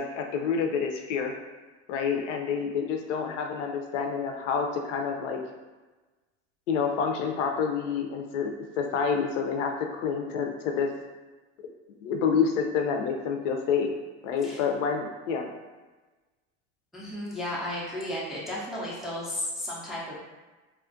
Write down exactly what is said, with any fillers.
at the root of it is fear, right? And they, they just don't have an understanding of how to kind of like, you know, function properly in society. So they have to cling to, to this belief system that makes them feel safe, right? But when, yeah. Mm-hmm. Yeah, I agree. And it definitely feels some type of